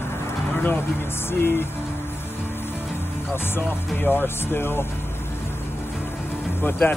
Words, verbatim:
I don't know if you can see how soft they are still, but that